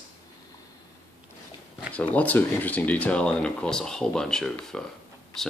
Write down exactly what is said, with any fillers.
So lots of interesting detail, and then of course a whole bunch of uh,